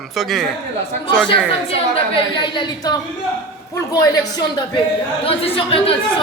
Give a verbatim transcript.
So gen, so gen. Pour le go élection dans le pays. Transition, transition.